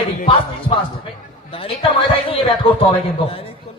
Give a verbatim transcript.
পাঁচ pitch fast এটা মাথায় নিয়ে ব্যাট করতে হবে কিন্তু